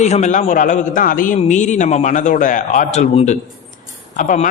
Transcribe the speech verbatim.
ஆன்மீகம் எல்லாம் ஒரு அளவுக்கு தான், அதையும் மீறி நம்ம மனதோட ஆற்றல் உண்டு. அப்போ